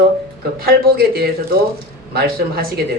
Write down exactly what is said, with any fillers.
그 팔복에 대해서도 말씀하시게 됩니다.